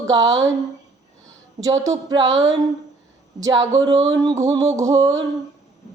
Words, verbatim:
গান, যত প্রাণ জাগরণ ঘুমঘোর,